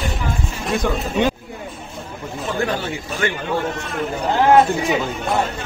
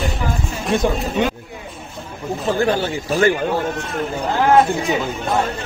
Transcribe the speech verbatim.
ऊपर भी डाल लगे